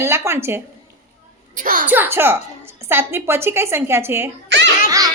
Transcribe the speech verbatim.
પહેલા કોણ છે? છ. સાતની પછી કઈ સંખ્યા છે?